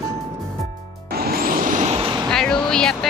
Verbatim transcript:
আৰু ইয়াতে